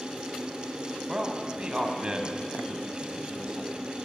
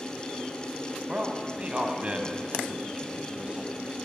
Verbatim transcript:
Well, we are dead.